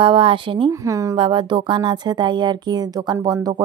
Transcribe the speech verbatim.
বাবা আসেনি, বাবার দোকান আছে তাই আর কি দোকান বন্ধ করে